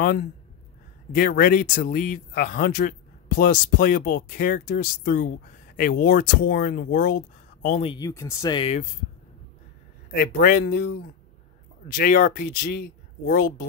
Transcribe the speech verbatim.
on. Get ready to lead a hundred plus playable characters through a war-torn world only you can save. A brand new J R P G world